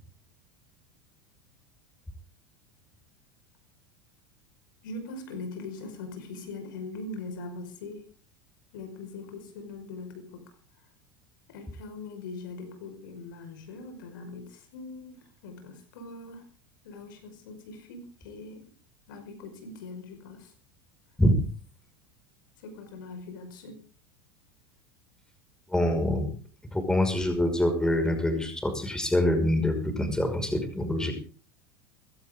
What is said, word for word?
Je pense que l'intelligence artificielle est l'une des avancées les plus impressionnantes de notre époque. Elle permet déjà des progrès majeurs dans la médecine, les transports, la recherche scientifique et la vie quotidienne, je pense. C'est quoi ton avis là-dessus? Bon, pour commencer, je veux dire que l'intelligence artificielle est l'une des plus grandes avancées technologiques